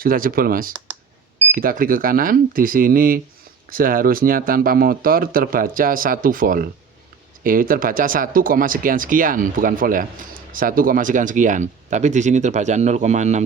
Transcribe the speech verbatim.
Sudah jebol, Mas. Kita klik ke kanan. Di sini seharusnya tanpa motor terbaca satu volt. Eh terbaca satu, sekian sekian, bukan volt ya. satu, sekian sekian. Tapi di sini terbaca nol koma enam